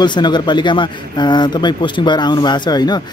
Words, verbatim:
नगरपालिकामा तपाईँ पोस्टिङ भएर आउनु भएको छ हैन।